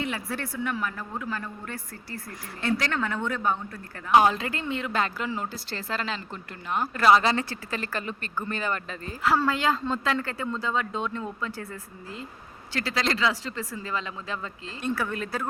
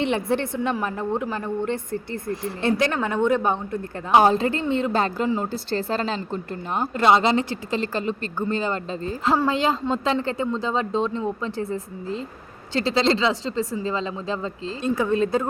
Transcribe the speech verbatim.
Luxuries ఉన్న మన ఊరు మన ఊరే సిటీ సిటీ ఎంతైనా మన ఊరే బాగుంటుంది కదా. ఆల్రెడీ మీరు బ్యాక్గ్రౌండ్ నోటీస్ చేశారని అనుకుంటున్నా. రాగానే చిట్టి తల్లి కళ్ళు పిగ్గు మీద పడ్డది. అమ్మయ్య మొత్తానికైతే ముదవ్వ డోర్ ని ఓపెన్ చేసేసింది. చిట్టి తల్లి డ్రెస్ చూపిస్తుంది వాళ్ళ ముదవ్వకి. ఇంకా వీళ్ళిద్దరు